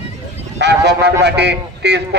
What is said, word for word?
पाच वाटी तीस